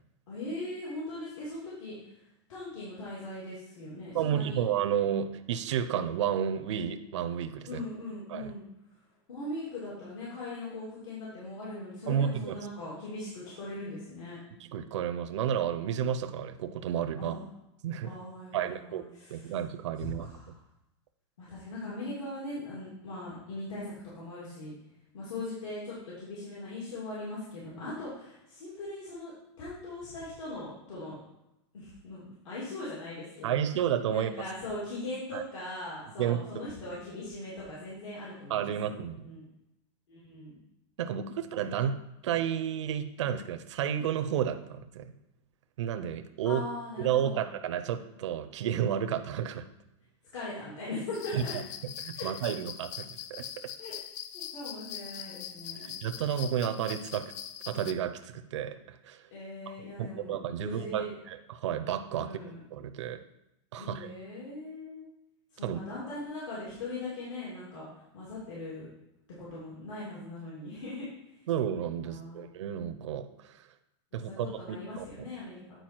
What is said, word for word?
ええ、本当です。え、その時、短期の滞在ですよね、まあ、もちろん、そこに。あの、いっしゅうかんのワンウィー、ワンウィークですね。うんうんはい。うん。ワンウィークだったらね、帰りの航空券だってもうあるのに、そあ、れでもそんな持ってます。んか厳しく聞かれるんですね。しく聞かれます。なんなら、あの、見せましたからね、ここ泊まります。ああ、はい、こうランチ帰ります。そうか。まあ確かになんかアメリカはね、あの、まあ移民対策とかもあるし、まあ総じてちょっと厳しめな印象はありますけど、まああと、シンプルにその担当した人の、との、の相性じゃないですけど、相性だと思います。なんかそう、機嫌とはい。か、そう、その人は厳しめとか全然あると思いあますよ。りますね。うん。うん。なんか僕がから団体で行ったんですけど、最後の方だったんですね。なんで、多ああ、なるが多かほど。ったから、ちょっと機嫌悪かったのかな。疲れたみたいな。またいるのか。かもしれないですね。やったら僕に当たりつらく、当たりがきつくて、えー、いやでも、なんか自分が、ね、それで、はい、バッグ開けてってうん。言われて、はい。ええ、そう、まあ多分、団体の中で一人だけね、なんか混ざってるってこともないはずなのに。そうなんですよね、ああ、なんか。で、他のまあそういうことありますよね、アメリカ。